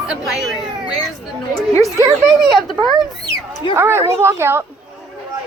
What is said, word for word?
A pirate. Where's the North? You're scared, baby, of the birds? You're All right, we'll walk out.